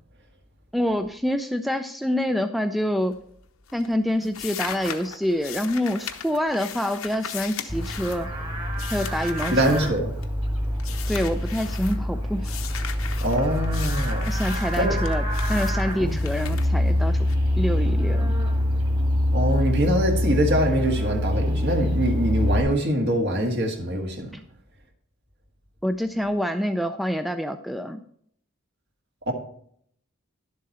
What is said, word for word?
我平时在室内的话就看看电视剧、打打游戏，然后户外的话，我比较喜欢骑车，还有打羽毛球。单车。对，我不太喜欢跑步。哦。我喜欢踩单车，那种山地车，然后踩着到处溜一溜。哦，你平常在自己在家里面就喜欢打打游戏，那你你你你玩游戏你都玩一些什么游戏呢？我之前玩那个《荒野大表哥》。哦。